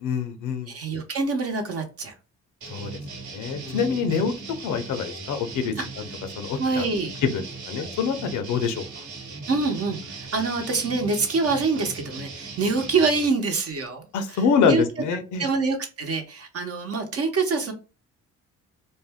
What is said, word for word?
うんうん。え、余計眠れなくなっちゃう。そうですよね。ちなみに寝起きとかはいかがですか？起きる時間とか、その起きあ、はたい。気分とかね、そのあたりはどうでしょうか？うんうん。あの、私ね、寝つき悪いんですけどもね、寝起きはいいんですよ。あ、そうなん寝起きはとっですね。ええ。てもね、良くってね、あの、ま、低血圧